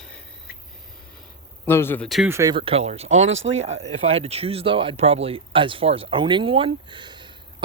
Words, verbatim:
Those are the two favorite colors. Honestly, if I had to choose though, I'd probably, as far as owning one,